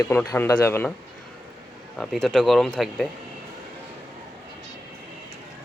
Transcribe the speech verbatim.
কোনো ঠান্ডা যাবে না, ভিতরটা গরম থাকবে।